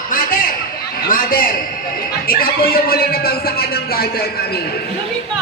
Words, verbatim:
Mother! Mother! Ikaw po yung huling nabangsakan ng garter, mami.